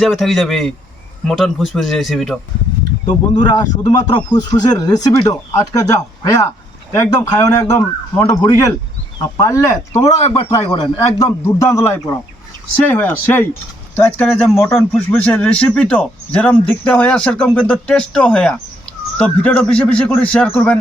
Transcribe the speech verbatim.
যাবে থাকি যাবে মটন ফুসফুসের রেসিপিটা। তো বন্ধুরা শুধুমাত্র ফুসফুসের রেসিপিটা আজকে যা ভাইয়া একদম খায় না, একদম মনটা ভরি গেল। আর পারলে তোমরাও একবার ট্রাই করেন, একদম দুর্দান্ত লাগে পড়াও সেই হয়ে সেই। তো আজকের যে মটন ফুসফুসের রেসিপিটা যেরকম দেখতে হয় সেরকম কিন্তু টেস্টও হয়। তো ভিডিওটা বেশি বেশি করে শেয়ার করবেন।